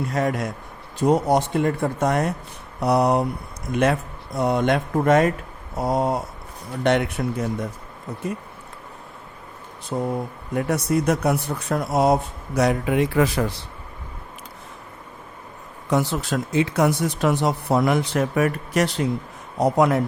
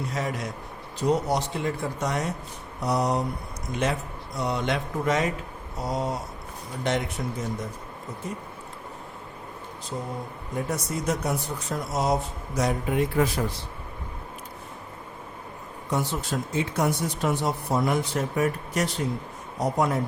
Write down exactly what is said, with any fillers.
Head है जो ऑस्किलेट करता है लेफ्ट लेफ्ट टू राइट और डायरेक्शन के अंदर. Okay, so let us see the construction of gyratory crushers. Construction: it consists of funnel shaped casing open at